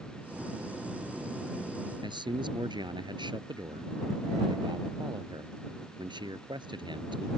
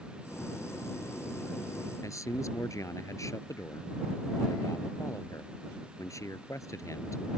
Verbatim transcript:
As soon as Morgiana had shut the door, Baba followed her, when she requested him to